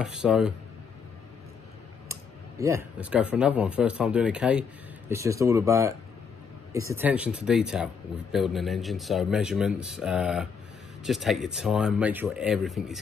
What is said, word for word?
So yeah, let's go for another one. First time doing a K. It's just all about, it's attention to detail with building an engine. So measurements, uh, just take your time, make sure everything is